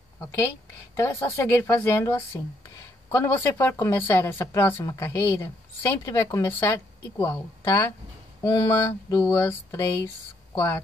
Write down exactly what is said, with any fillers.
ok? Então, é só seguir fazendo assim. Quando você for começar essa próxima carreira, sempre vai começar igual, tá? Uma, duas, três, quatro,